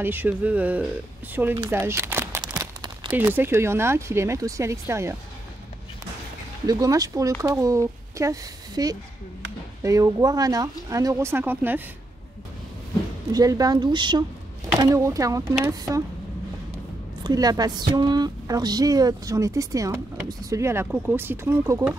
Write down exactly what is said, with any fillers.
les cheveux euh, sur le visage. Et je sais qu'il y en a qui les mettent aussi à l'extérieur. Le gommage pour le corps au café et au guarana, un euro cinquante-neuf. Gel bain douche, un euro quarante-neuf. Fruit de la passion. Alors j'ai, j'en ai testé un. C'est celui à la coco, citron coco.